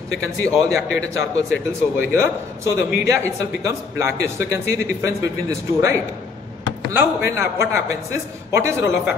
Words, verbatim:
So you can see all the activated charcoal settles over here. So the media itself becomes blackish. So you can see the difference between these two, right? Now when uh, what happens is, what is the role of